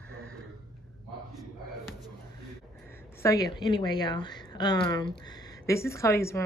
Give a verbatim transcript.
So yeah, anyway, y'all, um this is Cody's room.